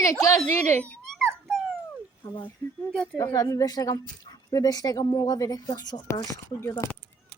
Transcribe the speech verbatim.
Ne gözleri. Tamam. Götür. Bak bir beş dakika bir beş dakika mola vererek biraz çok danışık videoda.